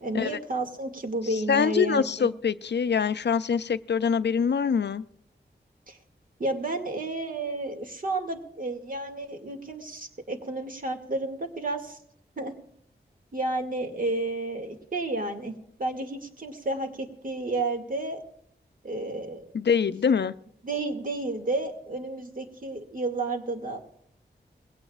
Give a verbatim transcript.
E, niye Evet. kalsın ki bu beyinler Sence yani? nasıl peki? Yani şu an senin sektörden haberin var mı? Ya ben e, şu anda e, yani ülkemiz ekonomi şartlarında biraz yani e, şey yani bence hiç kimse hak ettiği yerde e, Değil, değil mi? değil, değil de önümüzdeki yıllarda da